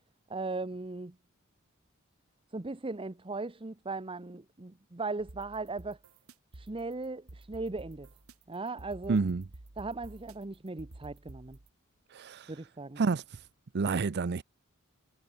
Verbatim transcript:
ähm, so ein bisschen enttäuschend, weil man, weil es war halt einfach schnell, schnell beendet. Ja, also mhm. da hat man sich einfach nicht mehr die Zeit genommen, würde ich sagen. Ha, leider nicht.